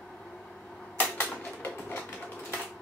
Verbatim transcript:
(no speech)